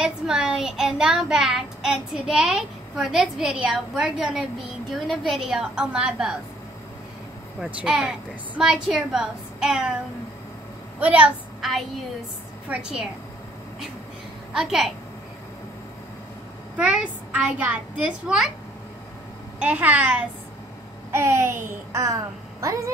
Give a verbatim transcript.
It's Molly and I'm back, and today for this video we're gonna be doing a video on my bows. What's your and practice? My cheer bows and what else I use for cheer. Okay. First I got this one. It has a um what is it?